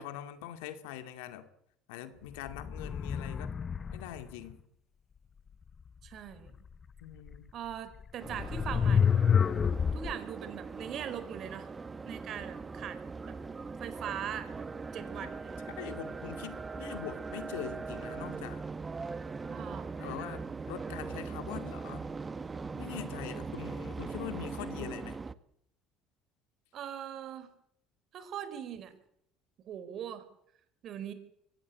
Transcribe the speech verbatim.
เพราะเนาะมันต้องใช้ไฟในการแบบอาจจะมีการนับเงินมีอะไรก็ไม่ได้จริงใช่เออแต่จากที่ฟังมาเนี่ยทุกอย่างดูเป็นแบบในแง่ลบหมดเลยนะในการขาดแบบไฟฟ้าเจ็ดวันใช่ผมผมคิดแม่ผมไม่เจอจริงๆนะนอกจากเพราะว่าลดการใช้คาร์บอนเหรอไม่แน่ใจนะคิดว่ามันมีข้อดีอะไรไหมเออถ้าข้อดีเนี่ยโหเดี๋ยวนี้